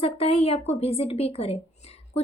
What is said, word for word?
सकता है ये आपको विजिट भी करे। कुछ